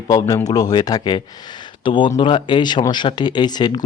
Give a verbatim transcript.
প্রবলেমগুলো হয়ে থাকে। তো বন্ধুরা এই সমস্যাটি এই সেটগুলো